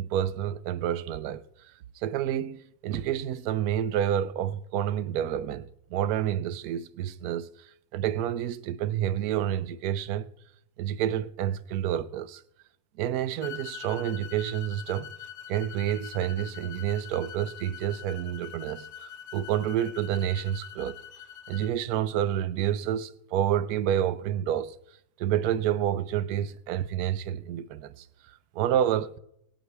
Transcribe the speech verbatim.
personal and professional life. Secondly, education is the main driver of economic development. Modern industries, business, and technologies depend heavily on education, educated and skilled workers. A nation with a strong education system can create scientists, engineers, doctors, teachers, and entrepreneurs who contribute to the nation's growth. Education also reduces poverty by opening doors to better job opportunities and financial independence. Moreover,